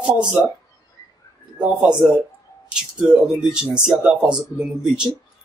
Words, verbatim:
fazla daha fazla çıktığı alındığı için, yani siyah daha fazla kullanıldığı için